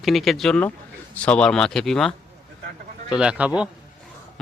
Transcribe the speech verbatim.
পিকনিকের জন্য সবার মাকে পিমা তো দেখাবো।